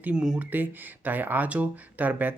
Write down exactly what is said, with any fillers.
মুহূর্তে তাই আজও তার ব্যথা